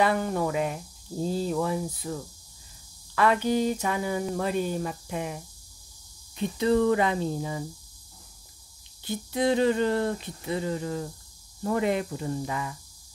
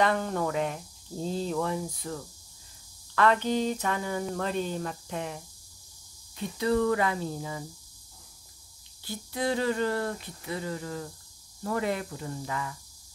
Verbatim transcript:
땅노래 이원수. 아기 자는 머리맡에 귀뚜라미는 귀뚜르르 귀뚜르르 노래 부른다.